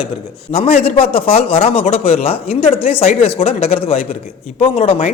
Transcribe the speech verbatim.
வாய்ப்பு இருக்குது. நம்ம எதிர்பார்த்த ஃபால் வராமல் கூட போயிடலாம். இந்த இடத்துல சைட்வேஸ் கூட நடக்கிறதுக்கு வாய்ப்பு இருக்குது. இப்போ உங்களோட மைண்ட்